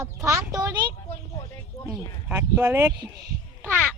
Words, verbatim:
ผักตัวเล็กผักตัวเล็กผัก